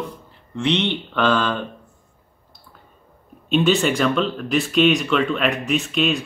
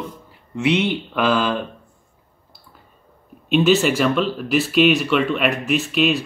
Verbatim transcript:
we uh, in this example, this k is equal to, at this k is